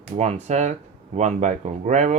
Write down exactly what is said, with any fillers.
one cell, one bag of gravel.